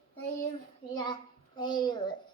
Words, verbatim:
Hayır, hayır, hayır.